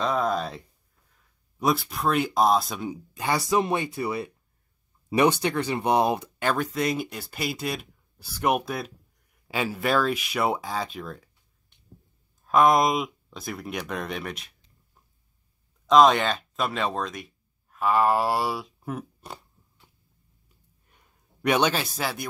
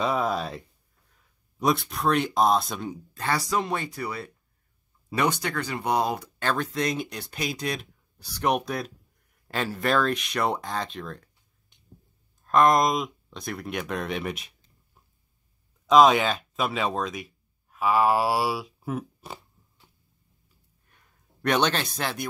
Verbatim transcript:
Hi. Looks pretty awesome. Has some weight to it. No stickers involved. Everything is painted, sculpted, and very show accurate. How? Let's see if we can get a better image. Oh yeah, thumbnail worthy. How? Yeah, like I said, the